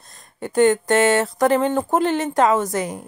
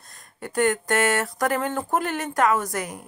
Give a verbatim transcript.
تختاري منه كل اللي انت عاوزاه.